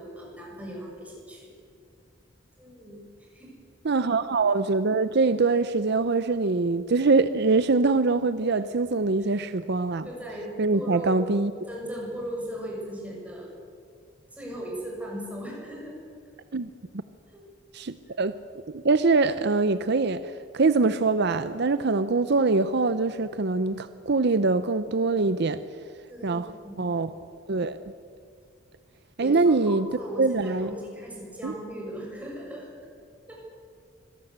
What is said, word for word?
呃男朋友啊一起去。那很好，我觉得这一段时间会是你就是人生当中会比较轻松的一些时光啊，就在就是你才刚毕业。真正步入社会之前的最后一次放松。是呃，但是嗯、呃也可以可以这么说吧，但是可能工作了以后，就是可能你考顾虑的更多了一点，然是，后对，哎，那有时候你对工作，我未来，现在都已经开始焦虑了。